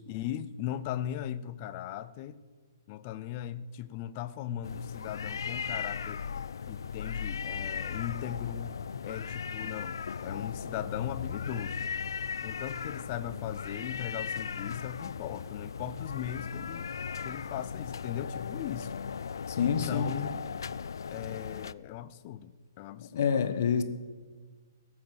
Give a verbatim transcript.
E não tá nem aí pro caráter, não tá nem aí, tipo, não tá formando um cidadão com caráter, entende, é, íntegro, é tipo, não, é um cidadão habilidoso. Contanto que ele saiba fazer e entregar o serviço é o que importa, não importa os meios que ele, que ele faça isso, entendeu? Tipo isso. Sim, sim. Então, é, é um absurdo, é um absurdo. É, é,